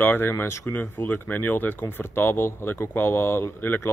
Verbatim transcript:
vraag tegen mijn schoenen voelde ik mij niet altijd comfortabel. Had ik ook wel wat redelijk